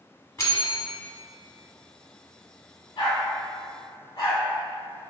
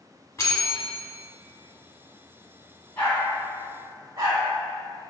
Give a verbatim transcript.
(no speech)